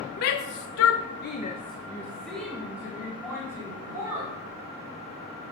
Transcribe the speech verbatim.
Mister Penis, you seem to be pointing forward.